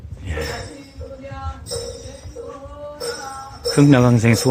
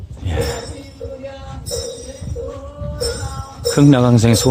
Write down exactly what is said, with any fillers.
흥나강생